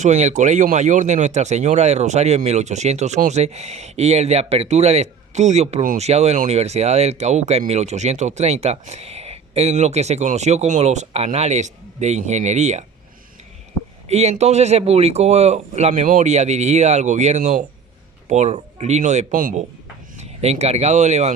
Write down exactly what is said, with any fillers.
en el Colegio Mayor de Nuestra Señora de Rosario en mil ochocientos once y el de apertura de estudios pronunciado en la Universidad del Cauca en mil ochocientos treinta, en lo que se conoció como los Anales de Ingeniería. Y entonces se publicó la memoria dirigida al gobierno por Lino de Pombo, encargado de levantar